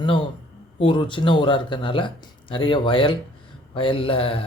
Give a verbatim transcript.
இன்னும் ஊர் சின்ன ஊராக இருக்கிறதுனால நிறைய வயல் வயலில்